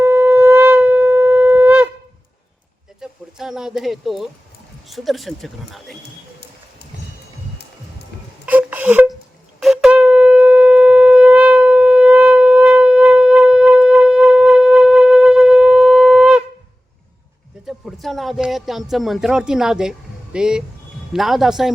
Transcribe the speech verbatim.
त्याचा पुढचा नाद आहे तो सुदर्शन चक्र नाद आहे. त्याचा पुढचा नाद आहे ते आमचं मंत्रावरती नाद आहे. ते नाद असा आहे